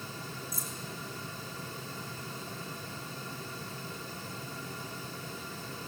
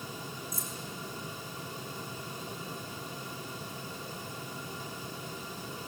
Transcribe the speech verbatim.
(no speech)